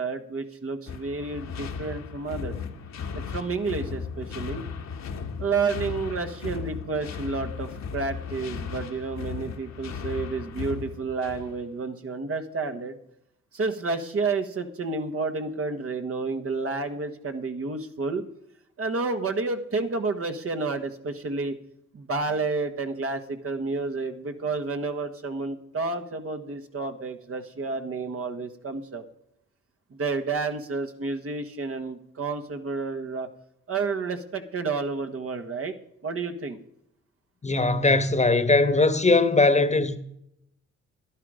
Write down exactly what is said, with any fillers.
word which looks very different from others, like from English especially. Learning Russian requires a lot of practice, but you know, many people say it is beautiful language once you understand it. Since Russia is such an important country, knowing the language can be useful. And now, what do you think about Russian art, especially ballet and classical music? Because whenever someone talks about these topics, Russia name always comes up. Their dancers, musicians, and concerts are, are respected all over the world, right? What do you think? Yeah, that's right. And Russian ballet is